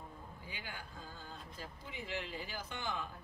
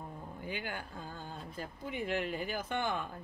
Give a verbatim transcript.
어, 얘가 어, 이제 뿌리를 내려서